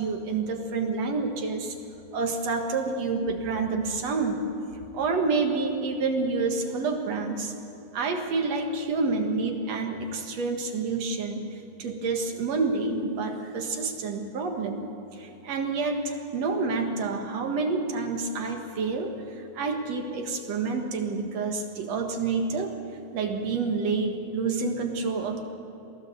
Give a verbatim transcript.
you in different languages, or startle you with random sound, or maybe even use holograms. I feel like humans need an extreme solution to this mundane but persistent problem. And yet, no matter how many times I fail, I keep experimenting because the alternative, like being late, losing control of